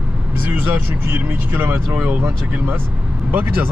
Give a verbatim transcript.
Bizi üzer çünkü yirmi iki kilometre o yoldan çekilmez. Bakacağız.